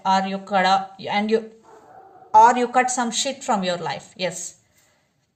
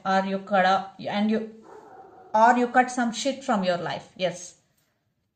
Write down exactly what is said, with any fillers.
or you cut out, and you or you cut some shit from your life. Yes.